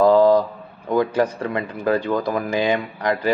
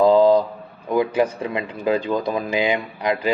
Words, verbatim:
uh, what class meant in graduate, our name, address.